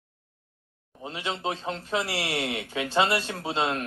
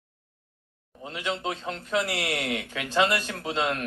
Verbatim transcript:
어느 정도 형편이 괜찮으신 분은